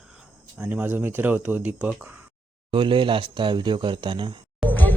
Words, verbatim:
आणि माझा मित्र होतो दीपक, तो लय लाजता व्हिडिओ करताना.